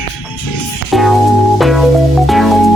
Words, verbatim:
(no speech)